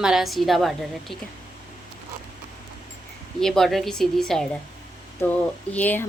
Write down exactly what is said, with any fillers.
हमारा सीधा बॉर्डर है, ठीक है, ये बॉर्डर की सीधी साइड है। तो ये